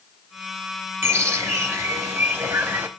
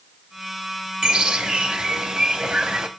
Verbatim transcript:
(no speech)